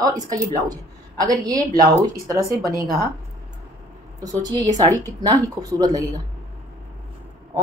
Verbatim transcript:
और इसका ये ब्लाउज है। अगर ये ब्लाउज इस तरह से बनेगा तो सोचिए ये साड़ी कितना ही खूबसूरत लगेगा।